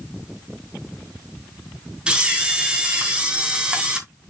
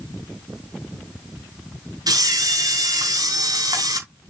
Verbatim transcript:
(no speech)